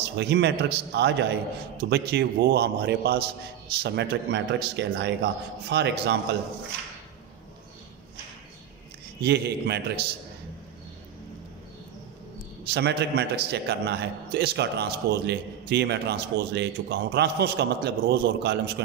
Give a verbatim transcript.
वही मैट्रिक्स आ जाए तो बच्चे वो हमारे पास सिमेट्रिक मैट्रिक्स कहलाएगा। फॉर एग्ज़ाम्पल ये है एक मैट्रिक्स, सिमेट्रिक मैट्रिक्स चेक करना है तो इसका ट्रांसपोज ले, तो ये मैं ट्रांसपोज ले चुका हूँ। ट्रांसपोज का मतलब रोज़ और कॉलम्स को